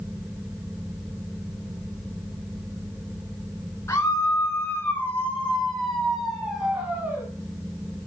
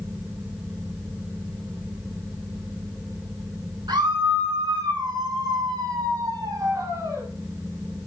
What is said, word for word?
(no speech)